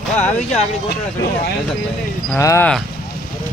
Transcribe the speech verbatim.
આવી ગયા આગળ ગોટડા ચડી ગયા. હા